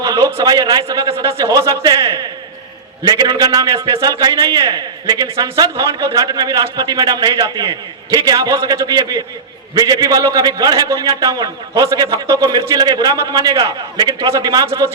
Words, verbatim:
लोकसभा या राज्यसभा के सदस्य हो सकते हैं, लेकिन उनका नाम स्पेशल कहीं नहीं है। लेकिन संसद भवन के उद्घाटन में भी राष्ट्रपति मैडम नहीं जाती हैं। ठीक है, आप हो सके, चूंकि ये बीजेपी वालों का भी गढ़ है गोमिया टाउन, हो सके भक्तों को मिर्ची लगे, बुरा मत मानिएगा, लेकिन थोड़ा सा दिमाग से तो